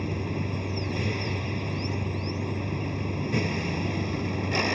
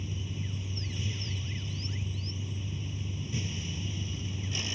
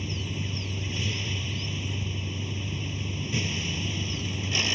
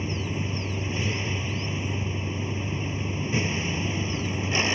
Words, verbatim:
(no speech)